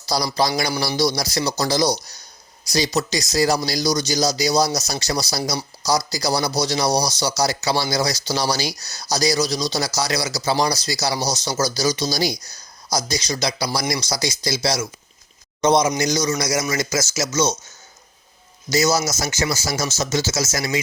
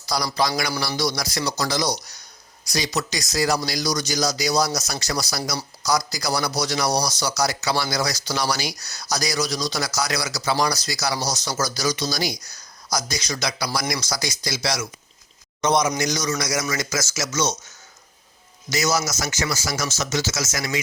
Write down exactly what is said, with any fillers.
దేవస్థానం ప్రాంగణమునందు నరసింహకొండలో శ్రీ పొట్టి శ్రీరామ్ నెల్లూరు జిల్లా దేవాంగ సంక్షేమ సంఘం కార్తీక వనభోజన మహోత్సవ కార్యక్రమాన్ని నిర్వహిస్తున్నామని, అదే రోజు నూతన కార్యవర్గ ప్రమాణ స్వీకార మహోత్సవం కూడా జరుగుతుందని అధ్యక్షుడు డాక్టర్ మన్యం సతీష్ తెలిపారు. శుక్రవారం నెల్లూరు నగరంలోని ప్రెస్ క్లబ్లో దేవాంగ సంక్షేమ సంఘం సభ్యులతో కలిసి ఆయన